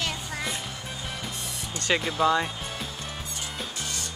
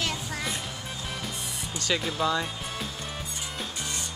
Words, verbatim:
He said goodbye.